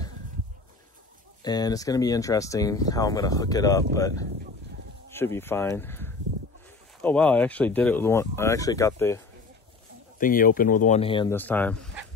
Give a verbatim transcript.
and it's going to be interesting how I'm going to hook it up, but should be fine. Oh wow, I actually did it with one. I actually got the thingy open with one hand this time.